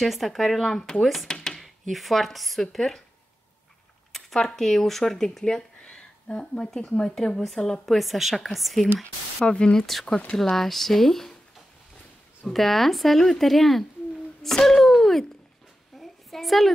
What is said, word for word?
Acesta care l-am pus e foarte super, foarte ușor de gliat, dar mă tin că mai trebuie să-l apăs așa ca să fie mai... Au venit și copilașii. Da, salut, Arian! Salut! Salut!